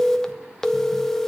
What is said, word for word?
(no speech)